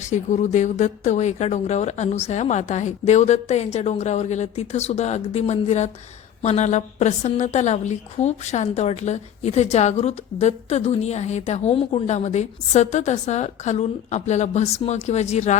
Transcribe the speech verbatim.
श्री गुरु देवदत्त व एका डोंगरावर अनुसया माता आहे. देवदत्त यांच्या डोंगरावर गेलं, तिथं सुद्धा अगदी मंदिरात मनाला प्रसन्नता लाभली, खूप शांत वाटलं. इथे जागृत दत्त धुनी आहे. त्या होमकुंडामध्ये सतत असा खालून आपल्याला भस्म किंवा जी राख